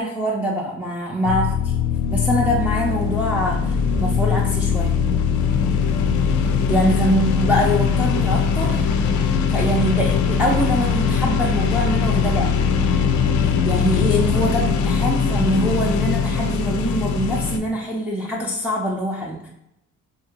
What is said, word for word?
الحوار ده بقى مع مع اختي، بس انا جاب معايا الموضوع مفعول عكسي شويه، يعني كان بقى يوترني اكتر. يعني ده الاول انا كنت حابه الموضوع ان انا واخداه بقى، يعني ايه ان هو جاب امتحان، فان هو ان انا تحدي ما بيني وما بين نفسي ان انا احل الحاجه الصعبه اللي هو حلها.